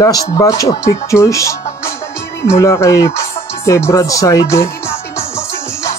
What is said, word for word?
Last batch of pictures mula kay, kay Brad Saide.